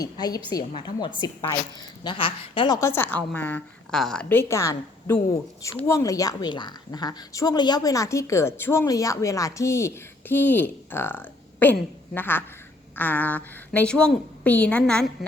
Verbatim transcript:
ไพ่ยี่สิบสี่ออกมาทั้งหมดสิบใบนะคะแล้วเราก็จะเอามาด้วยการดูช่วงระยะเวลานะคะช่วงระยะเวลาที่เกิดช่วงระยะเวลาที่ที่เป็นนะคะในช่วงปีนั้นๆ